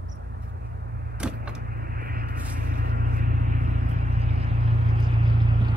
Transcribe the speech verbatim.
(no speech)